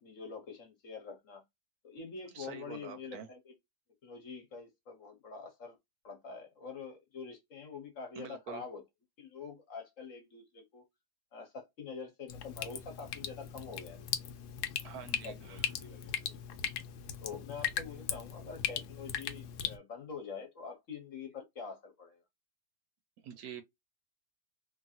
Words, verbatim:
अपनी जो location share रखना। तो ये भी एक बहुत सही बड़ी बोला मुझे आपने। लगता है कि टेक्नोलॉजी का इस पर बहुत बड़ा असर पड़ता है और जो रिश्ते हैं वो भी काफ़ी ज़्यादा बिल्कुल। खराब होते हैं क्योंकि लोग आजकल एक-दूसरे को अ, शक की नज़र से मतलब भरोसा काफ़ी ज़्यादा कम हो गया है हाँ जी। टेक्नोलॉजी की वजह से। तो मैं आपसे पूछना चाहूँगा अगर टेक्नोलॉजी अ, बंद हो जाए तो आपकी ज़िंदगी पर क्या असर पड़ेगा? जी।